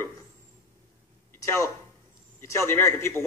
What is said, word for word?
You tell, you tell the American people